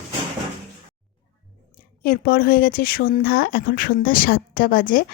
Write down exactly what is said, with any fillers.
এরপর হয়ে গেছে সন্ধ্যা, এখন সন্ধ্যা সাতটা বাজে।